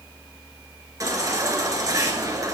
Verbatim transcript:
(no speech)